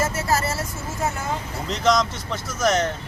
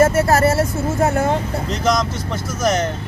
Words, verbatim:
ते कार्यालय सुरू झालं. भूमिका आमची स्पष्टच आहे.